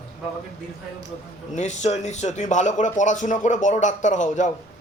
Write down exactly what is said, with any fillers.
বাবাকে দীর্ঘায়ু প্রদান করুন। নিশ্চয় নিশ্চয়, তুমি ভালো করে পড়াশোনা করে বড় ডাক্তার হও, যাও।